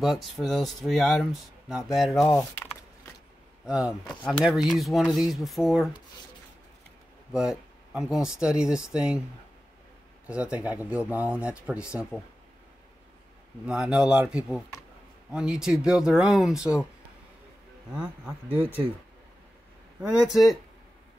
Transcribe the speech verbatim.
bucks for those three items. Not bad at all. Um, I've never used one of these before, but I'm going to study this thing because I think I can build my own. That's pretty simple. I know a lot of people on YouTube build their own, so uh, I can do it too. Well, that's it.